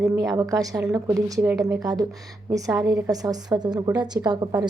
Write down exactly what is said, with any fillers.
అది మీ అవకాశాలను కుదించి వేయడమే కాదు, మీ శారీరక స్వస్థతను కూడా చికాకు పరుస్తుంది.